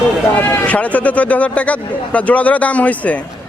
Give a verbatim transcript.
সাড়ে চোদ্দো চোদ্দ হাজার টাকা জোড়া জোড়া দাম হয়েছে।